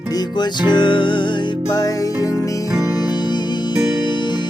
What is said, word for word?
ดีกว่าเฉยไปอย่างนี้